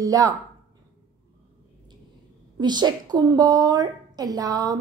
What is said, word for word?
വിശക്കുമ്പോൾ എല്ലാം